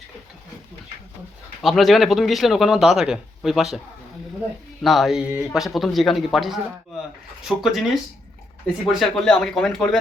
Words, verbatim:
আপনারা যেখানে প্রথম গিয়েছিলেন ওখানে আমার দাদা থাকে ওই পাশে না এই পাশে প্রথম যেখানে পাঠিয়েছিল সূক্ষ্ম জিনিস এসি পরিষ্কার করলে আমাকে কমেন্ট করবেন।